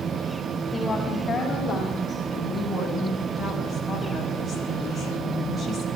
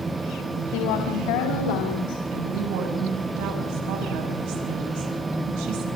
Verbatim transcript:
They walk in parallel lines, rewarding countless other things, she said.